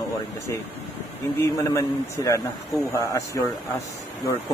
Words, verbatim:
Kasi hindi mo naman sila nakuha as your as your